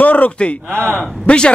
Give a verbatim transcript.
soo rogtay bisha